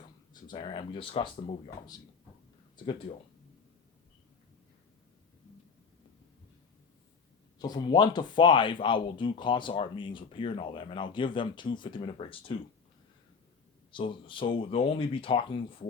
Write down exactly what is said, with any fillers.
I'm saying? And we discussed the movie, obviously. It's a good deal. So from one to five, I will do concert art meetings with Pierre and all them, and I'll give them two fifty-minute breaks too. So so they'll only be talking for